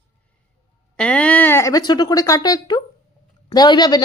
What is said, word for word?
হ্যাঁ, এবার ছোট করে কাটো একটু। দাও, ওইভাবে